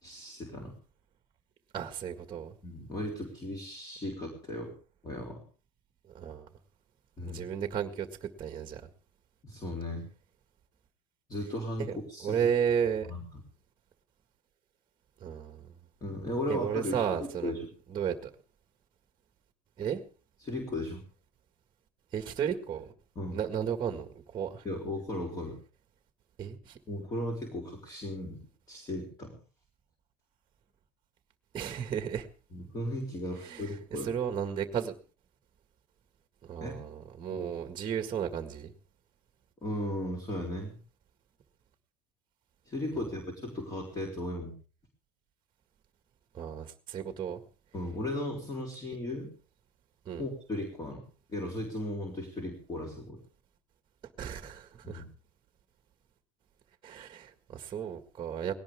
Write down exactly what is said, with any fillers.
してたな。あ、そういうこと。うん、割と厳しかったよ、親は。ああ、うん、自分で環境を作ったんや、じゃあ。そうね。ずっと反抗する。俺、うん、うん、え、俺は俺さ、その、どうやったえ一人っ子でしょ。え、一人っ子、うん、な、なんでわかんの怖い。いや、わかるわかる。えもうこれは結構確信していた。雰囲気がえ、それはなんで家族、あーもう自由そうな感じ。うん、そうやね。一人っ子ってやっぱちょっと変わったやつ多いもん。ああ、そういうこと。うん、俺のその親友うん。も一人っ子なの。けど、そいつもほんと一人っ子らすごい。あ、そうか。やっ